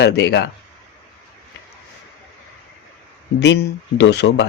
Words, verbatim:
कर देगा। दिन दो सौ बारह